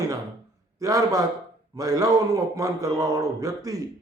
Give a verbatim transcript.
ત્યારબાદ મહિલાઓનું અપમાન કરવાવાળો વ્યક્તિ